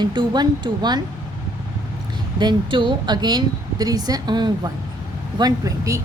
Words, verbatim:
two one two one, then two again there is a uh, one one twenty